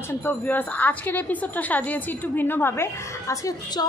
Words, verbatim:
তো ভিউয়ার্স আজকের এপিসোডটা সাজিয়েছি একটু ভিন্নভাবে। আজকে